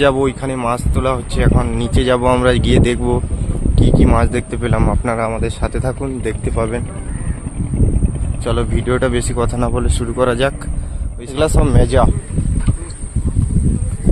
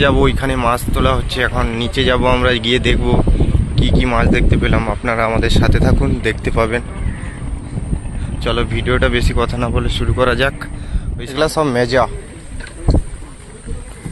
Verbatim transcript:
যাব ওইখানে মাছ তোলা হচ্ছে। এখন নিচে যাব আমরা, গিয়ে দেখব কি কি মাছ দেখতে পেলাম। আপনারা আমাদের সাথে থাকুন, দেখতে পাবেন। চলো ভিডিওটা বেশি কথা না বলে শুরু করা যাক। এগুলো সব মেজা।